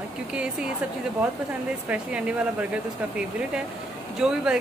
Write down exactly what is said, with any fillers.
क्योंकि इसे ये सब चीज़ें बहुत पसंद है, स्पेशली अंडे वाला बर्गर तो उसका फेवरेट है। जो भी